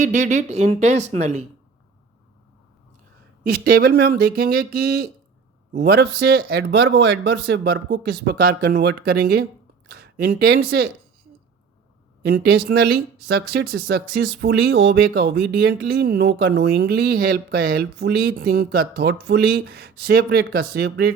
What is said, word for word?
He did it intentionally. इस table में हम देखेंगे कि वर्ब से एडवर्ब और एडवर्ब से वर्ब को किस प्रकार कन्वर्ट करेंगे। इंटेंट से इंटेंशनली, सक्सीड से सक्सेसफुली, ओबे का ओबीडियंटली, नो का नोइंगली, हेल्प का हेल्पफुली, थिंक का थॉटफुली, सेपरेट का सेपरेट